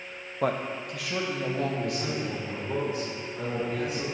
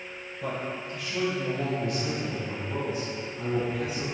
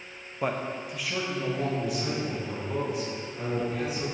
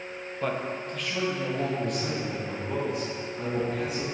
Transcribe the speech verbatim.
But to shorten your walk or cycle or both, I will pencil